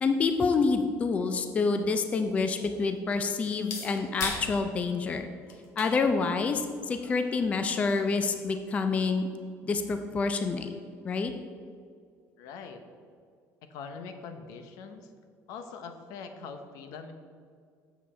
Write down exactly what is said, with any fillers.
And people need tools to distinguish between perceived and actual danger. Otherwise, security measure risk becoming disproportionate, right? Right. Economic conditions also affect how freedom